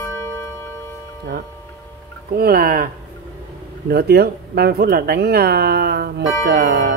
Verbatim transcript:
Đó. Cũng là nửa tiếng, ba mươi phút là đánh uh, một uh,